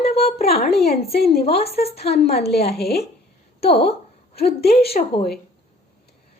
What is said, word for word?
व प्राण यांचे निवासस्थान मानले आहे तो हृद्देश होय.